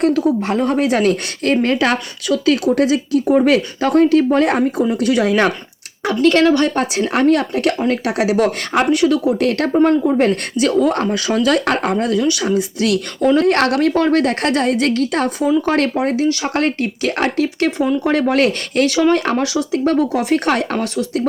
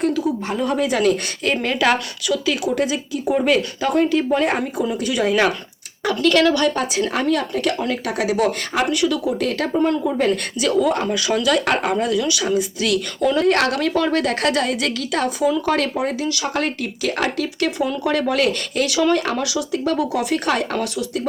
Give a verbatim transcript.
কিন্তু খুব ভালোভাবেই জানে এই মেয়েটা সত্যি কোর্টে যে কী করবে। তখনই টিপ বলে আমি কোনো কিছু জানি না, আপনি কেন ভয় পাচ্ছেন, আমি আপনাকে অনেক টাকা দেব, আপনি শুধু কোর্টে এটা প্রমাণ করবেন যে ও আমার সঞ্জয় আর আমরা দুজন স্বামী স্ত্রী। অন্যদিকে আগামী পর্বে দেখা যায় যে গীতা ফোন করে পরের দিন সকালে টিপকে, আর টিপকে ফোন করে বলে এই সময় আমার স্বস্তিকবাবু কফি খায়, আমার স্বস্তিক